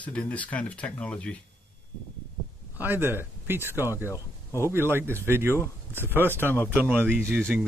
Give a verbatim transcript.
in this kind of technology. Hi there, Pete Scargill. I hope you like this video. It's the first time I've done one of these using